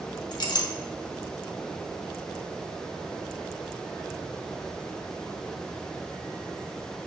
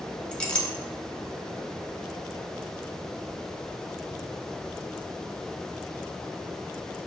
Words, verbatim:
(no speech)